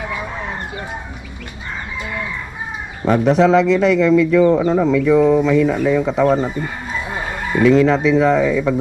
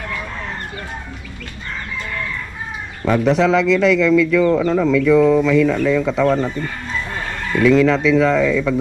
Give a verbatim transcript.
Magdasal lagi na, kaya medyo ano na, medyo mahina na yung katawan natin. Hilingin natin sa ipag